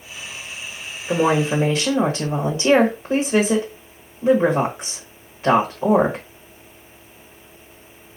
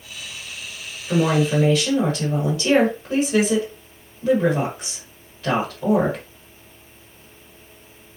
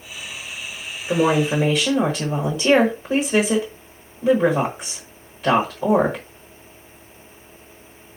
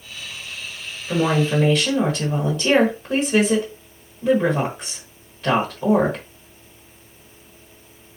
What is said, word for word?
For more information or to volunteer, please visit LibriVox dot org.